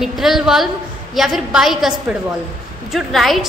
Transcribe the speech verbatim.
Mitral valve या फिर bicuspid valve. जो राइट